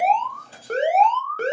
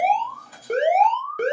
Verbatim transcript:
(no speech)